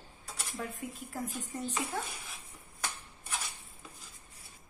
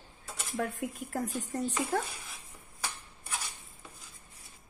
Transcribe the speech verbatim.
बर्फी की कंसिस्टेंसी का।